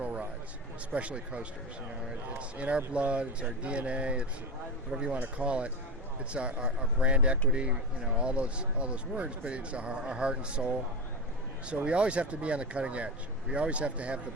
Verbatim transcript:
rides, especially coasters. You know, it's in our blood, it's our D N A, it's whatever you want to call it. It's our, our, our brand equity, you know, all those all those words, but it's our, our heart and soul. So we always have to be on the cutting edge. We always have to have the